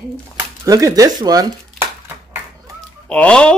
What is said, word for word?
Look at this one. Oh!